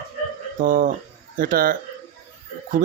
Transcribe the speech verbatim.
তো এটা খুবই